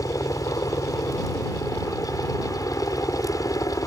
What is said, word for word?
(no speech)